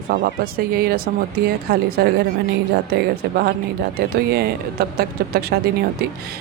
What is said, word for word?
वापस से यही रस्म होती है, खाली सर घर में नहीं जाते, घर से बाहर नहीं जाते। तो ये तब तक जब तक शादी नहीं होती